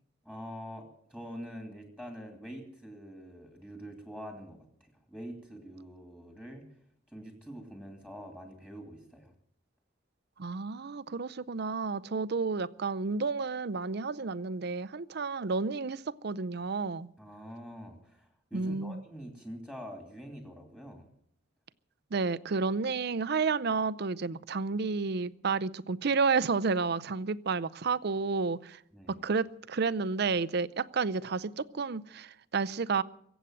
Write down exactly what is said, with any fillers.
어, 저는 일단은 웨이트류를 좋아하는 것 같아요. 웨이트류를 좀 유튜브 보면서 많이 배우고 있어요. 아, 그러시구나. 저도 약간 운동은 많이 하진 않는데 한창 러닝 했었거든요. 아, 요즘 음, 러닝이 진짜 유행이더라고요. 네, 그 러닝 하려면 또 이제 막 장비빨이 조금 필요해서 제가 막 장비빨 막 사고 막 네. 그랬, 그랬는데 이제 약간 이제 다시 조금 날씨가